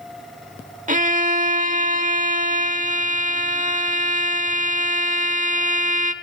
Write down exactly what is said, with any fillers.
(no speech)